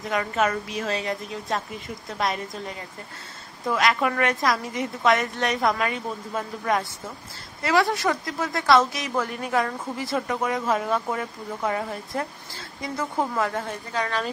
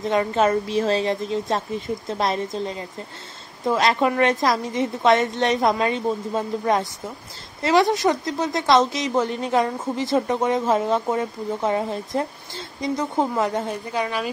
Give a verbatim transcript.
কারণ কারোর বিয়ে হয়ে গেছে, কেউ চাকরি সূত্রে বাইরে চলে গেছে। তো এখন রয়েছে আমি, যেহেতু কলেজ লাইফ, আমারই বন্ধু বান্ধবরা আসতো। এবছর সত্যি বলতে কাউকেই বলিনি, কারণ খুবই ছোট করে ঘরোয়া করে পুজো করা হয়েছে, কিন্তু খুব মজা হয়েছে। কারণ আমি